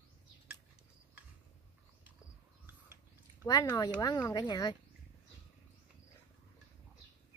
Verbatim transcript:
Quá no và quá ngon cả nhà ơi.